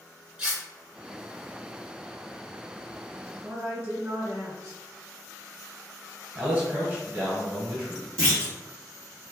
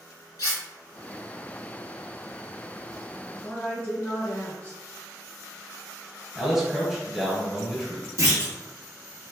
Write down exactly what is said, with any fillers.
But I did not ask. Alice crouched down among the trees.